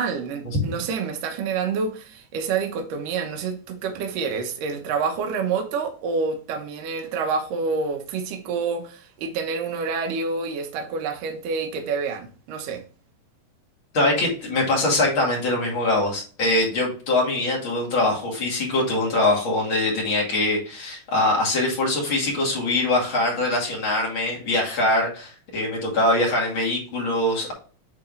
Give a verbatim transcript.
No sé, me está generando esa dicotomía. No sé, ¿tú qué prefieres? ¿El trabajo remoto o también el trabajo físico y tener un horario y estar con la gente y que te vean? No sé. Sabes que me pasa exactamente lo mismo que a vos. Eh, yo toda mi vida tuve un trabajo físico, tuve un trabajo donde tenía que ah, hacer esfuerzo físico, subir, bajar, relacionarme, viajar. Eh, me tocaba viajar en vehículos,